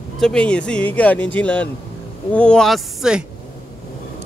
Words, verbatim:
这边也是有一个年轻人，哇塞！